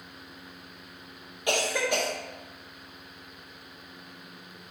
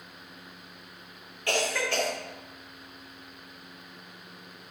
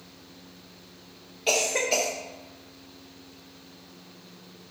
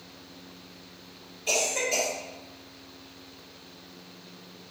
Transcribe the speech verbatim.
(no speech)